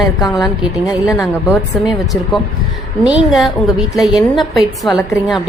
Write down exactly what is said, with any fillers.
இருக்காங்களான்னு கேட்டிங்க. இல்லை, நாங்கள் பேர்ட்ஸுமே வச்சுருக்கோம். நீங்கள் உங்கள் வீட்டில் என்ன பெட்ஸ் வளர்க்குறீங்க அப்படி